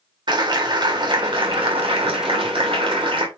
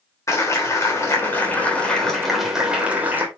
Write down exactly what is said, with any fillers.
(no speech)